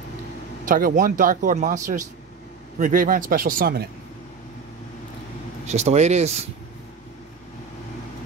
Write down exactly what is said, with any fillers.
Target one Dark Lord monsters from your graveyard, special summon it. It's just the way it is.